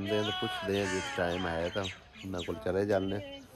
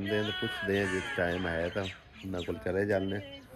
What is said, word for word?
ਪੁੱਛਦੇ ਆ ਜੇ ਟਾਈਮ ਹੈ ਤਾਂ ਉਹਨਾਂ ਕੋਲ ਚਲੇ ਜਾਂਦੇ।